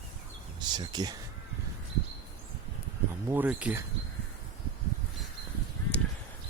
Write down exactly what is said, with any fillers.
всякі амурики.